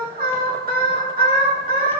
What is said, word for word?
(no speech)